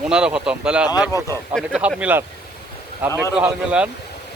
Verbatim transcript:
ওনারও প্রথম, তাহলে আপনি একটু হাত মিলান, আপনি একটু হাত মিলান।